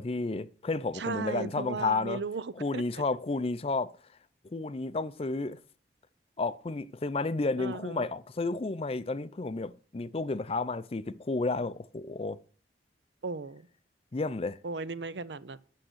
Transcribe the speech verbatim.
ที่เพื่อนผมใช่คนหนึ่งแล้วกันชอบรองเพราะว่าเท้าเนอะไม่รู้ว่า คู่นี้ชอบคู่นี้ชอบคู่นี้ต้องซื้อออกคู่นี้ซื้อมาได้เดือน เอหนึ่งคู่ใหม่อออกซื้อคู่ใหม่ตอนนี้เพื่อนผมแบบมีตู้เก็บรองเท้าประมาณสี่สิบคู่ได้แบบโอ้โหโอ้เยี่ยมเลยโอ้ยนี่ไม่ขนาดนั้น